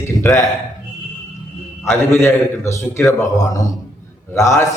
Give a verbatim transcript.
இருக்கின்ற அதிபதியாக இருக்கின்ற சுக்கிர பகவானும் ராசி